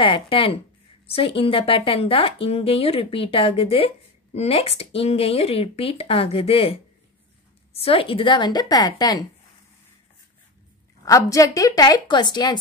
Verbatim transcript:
pattern. So இந்த pattern தான் இங்கேயும் repeat ஆகுது. Next இங்கேயும் repeat ஆகுது. So இதுதான் வந்து pattern. Objective type questions.